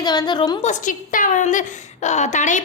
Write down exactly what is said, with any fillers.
இதை வந்து ரொம்ப ஸ்ட்ரிக்டாக வந்து தடை